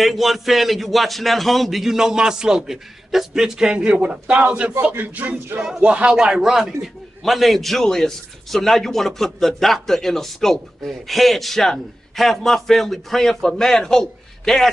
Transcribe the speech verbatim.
A one fan and you watching at home, do you know my slogan? This bitch came here with a thousand fucking Jews. Well, how ironic. My name Julius. So now you want to put the doctor in a scope. Headshot. Have my family praying for mad hope. They